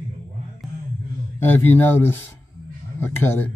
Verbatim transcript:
Now if you notice, I cut it.